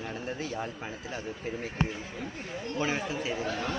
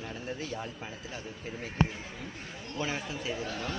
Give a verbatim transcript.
நடந்தது யாழ்ப்பாணத்தில். அது பெருமைக்குரிய விஷயம். போன வருஷம் செய்திருந்தோம்.